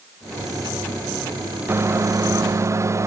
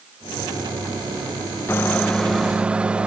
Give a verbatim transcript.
(no speech)